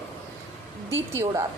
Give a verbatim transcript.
দ্বিতীয় রাত।